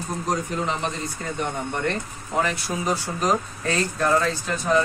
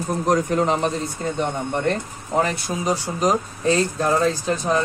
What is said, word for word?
Phone করে ফেলুন আমাদের স্ক্রিনে দেওয়া নাম্বারে। অনেক সুন্দর সুন্দর এই গারারা স্টাইল